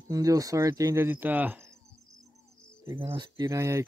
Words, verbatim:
Não deu sorte ainda de estar pegando as piranhas aí